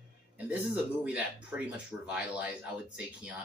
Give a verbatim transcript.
And this is a movie that pretty much revitalized, I would say, Keanu